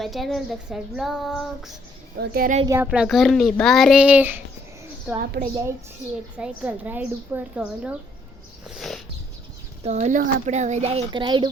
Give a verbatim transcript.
Channel દક્ષર blogs. તો અત્યારે ગયા આપણા ઘરની બારે, તો આપણે જઈએ છીએ એક સાયકલ રાઈડ ઉપર. તો હલો તો હલો આપણે હવે જઈએ એક રાઈડ ઉપર.